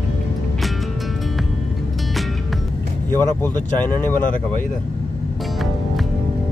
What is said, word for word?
ये वाला पुल तो चाइना ने बना रखा भाई इधर।